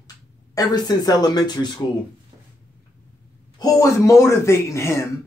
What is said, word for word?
ever since elementary school. Who was motivating him